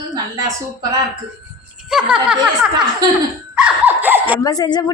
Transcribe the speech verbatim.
நல்லா சூப்பரா இருக்கு. நம்ம செஞ்ச